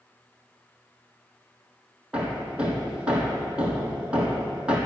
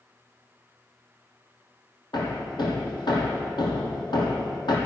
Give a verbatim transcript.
(no speech)